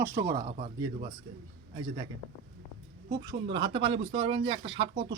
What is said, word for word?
নষ্ট করা অফার দিয়ে দেবো আজকে। এই যে দেখেন খুব সুন্দর, হাতে পালে বুঝতে পারবেন যে একটা শার্ট কত